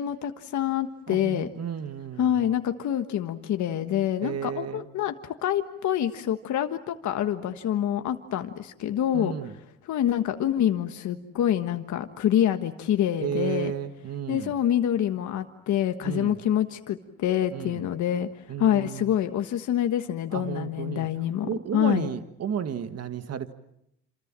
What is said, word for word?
もたくさんあって、うんうんはい、なんか空気も綺麗で、なんか、おへえ、まあ、都会っぽい、そう、クラブとかある場所もあったんですけど、うん。すごいなんか海もすっごいなんかクリアで綺麗で、へえ、うで、そん、う、緑もあって、風も気うん、持ちくってっていうのうん、で、うはい、すごん。いおすすめですね。あ、どんな年本当に。代にも。お、主はい。に、主に何され